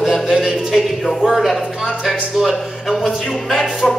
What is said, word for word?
That they've taken your word out of context, Lord, and what you meant for